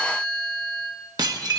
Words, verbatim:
(no speech)